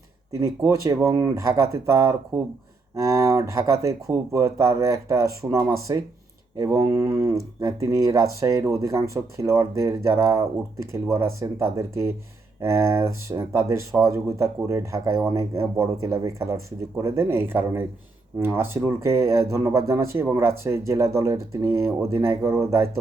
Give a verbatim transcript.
তিনি কোচ এবং ঢাকাতে তার খুব ঢাকাতে খুব তার একটা সুনাম আছে এবং তিনি রাজশাহীর অধিকাংশ খেলোয়াড়দের যারা উঠতি খেলোয়াড় আছেন তাদেরকে তাদের সহযোগিতা করে ঢাকায় অনেক বড় ক্লাবে খেলার সুযোগ করে দেন। এই কারণে আসিরুলকে ধন্যবাদ জানাচ্ছি এবং রাজশাহী জেলা দলের তিনি অধিনায়কেরও দায়িত্ব